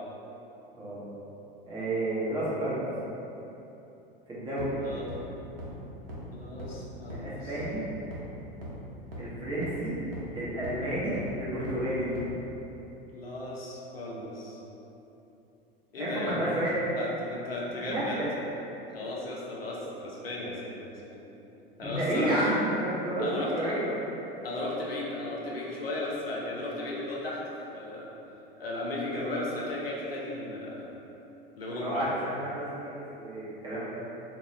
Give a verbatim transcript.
اه إيه لاسبرت في الدوري غلط. خلاص خلاص. الاسباني، الفرنسي، الالماني، البرتغالي. خلاص خلص. ايه ده يا افهم عم؟ ده سؤال. لا انت انت انت جاي بجد. سهل. خلاص يا اسطى بس اسبانيا اسبانيا اسبانيا. انا انت بس ايه يا رحت. عم؟ انا كنت بقول انا رحت برتغالي. انا رحت بعيد انا رحت بعيد شويه بس لا يعني رحت بعيد اللي هو تحت في آه، امريكا الجنوبيه بس بعد كده رجعت تاني ل- لاوروبا اه يعني. عشان انا حاسسك في كلامك.